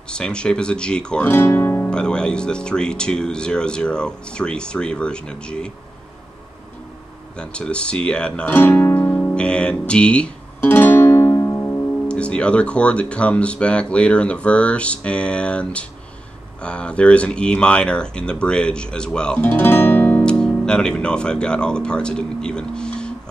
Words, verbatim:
Same shape as a G chord. By the way, I use the three two zero zero three three version of G. Then to the C, add nine. And D is the other chord that comes back later in the verse, and uh, there is an E minor in the bridge as well. I don't even know if I've got all the parts. I didn't even